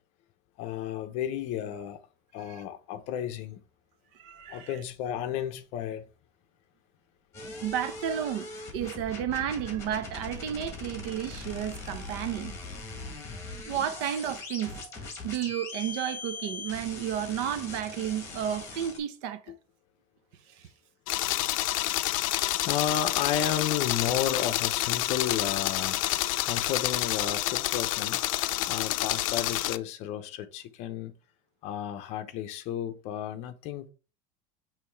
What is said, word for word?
uh, very uh, uh, uprising, up inspired, uninspired. Bartholomew is a demanding but ultimately delicious companion. What kind of things do you enjoy cooking when you are not battling a stinky starter? Uh, I am more of a simple, uh, comforting uh, food person. Uh, pasta dishes, roasted chicken, uh, hearty soup, uh, nothing